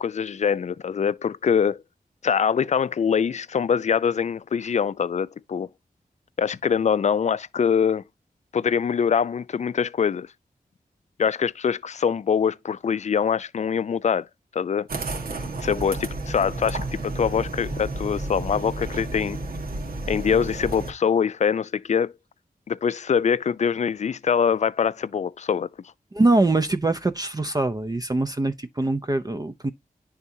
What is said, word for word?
coisas do género, estás a ver? Porque tá, há literalmente leis que são baseadas em religião, estás a ver? Tipo, acho que querendo ou não, acho que poderia melhorar muito, muitas coisas. Eu acho que as pessoas que são boas por religião acho que não iam mudar, estás a ver? Ser boas, tipo, sabe, tu achas que tipo, a tua avó, a tua, sei lá, uma avó que acredita em, em Deus e ser boa pessoa e fé, não sei o quê, depois de saber que Deus não existe, ela vai parar de ser boa pessoa, tipo. Não, mas tipo, vai ficar destroçada. E isso é uma cena que tipo, eu não quero. Que